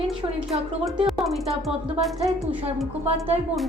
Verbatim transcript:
Sunil Chakraborty, Amitabh Bandyopadhyay, Tushar Mukhopadhyay,